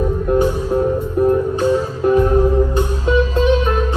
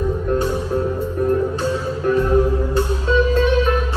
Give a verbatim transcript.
(no speech)